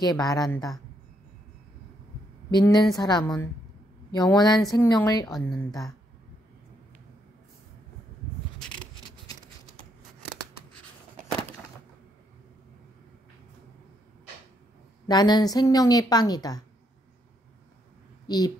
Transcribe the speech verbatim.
깊게 말한다. 믿는 사람은 영원한 생명을 얻는다. 나는 생명의 빵이다. 이